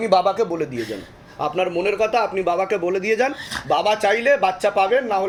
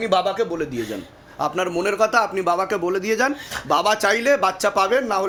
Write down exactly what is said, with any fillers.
আপনি বাবাকে বলে দিয়ে যান, আপনার মনের কথা আপনি বাবাকে বলে দিয়ে যান। বাবা চাইলে বাচ্চা পাবেন, না হলে